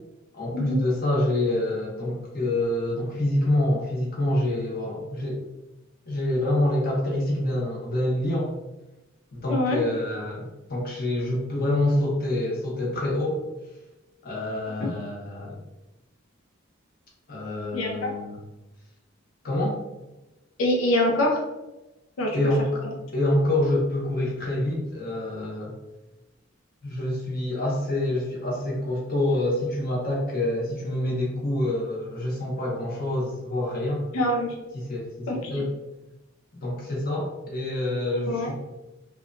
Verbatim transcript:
En plus de ça, j'ai euh, donc, euh, donc physiquement, physiquement j'ai voilà, j'ai j'ai vraiment les caractéristiques d'un d'un lion. Donc, Ouais. euh, donc j'ai- je peux vraiment sauter, sauter très haut. Euh, Et encore. euh, comment? Et, et encore? Non, tu Et, peux en- faire comme. et encore, je peux courir très vite. Euh, je suis assez, je suis assez costaud. Euh, si tu m'attaques, euh, si tu me mets des coups, euh, je sens pas grand-chose, voire rien, Ah oui. si c'est si c'est Ok. faible. Donc c'est ça. Et euh, je suis, Ouais.